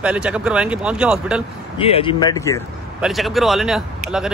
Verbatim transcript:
पहले चेकअप करवाएंगे। पहुंच गया हॉस्पिटल, ये है जी मेड केयर, पहले चेकअप करवा लेने। अल्लाह करे